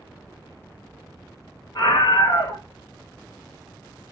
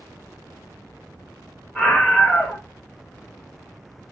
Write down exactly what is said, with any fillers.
(no speech)